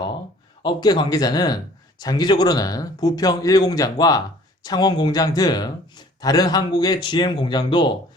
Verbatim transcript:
업계 관계자는 장기적으로는 부평 일 공장과 창원 공장 등 다른 한국의 지엠 공장도